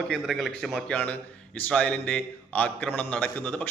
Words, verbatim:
കേന്ദ്രങ്ങൾ ലക്ഷ്യമാക്കിയാണ് ഇസ്രായേലിന്റെ ആക്രമണം നടക്കുന്നത്.